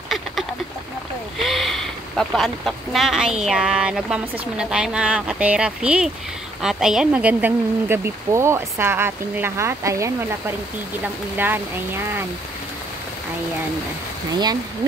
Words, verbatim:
Paantok na to eh. Papaantok na. Ayan. Nagmamassage muna tayo mga ka-therapy. At ayan, magandang gabi po sa ating lahat. Ayan, wala pa rin tigil ang ulan. Ayan. Ayan. Ayan.